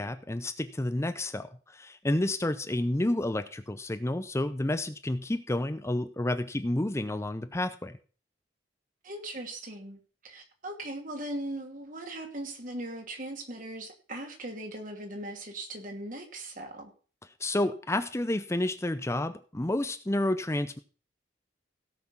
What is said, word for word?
gap and stick to the next cell. And this starts a new electrical signal so the message can keep going, al- or rather keep moving along the pathway. Interesting. Okay, well then what happens to the neurotransmitters after they deliver the message to the next cell? So after they finish their job, most neurotransmitters